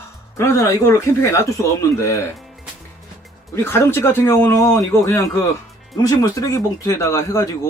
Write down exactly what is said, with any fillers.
그나저나 이거를 캠핑에 놔둘 수가 없는데, 우리 가정집 같은 경우는 이거 그냥 그 음식물 쓰레기 봉투에다가 해가지고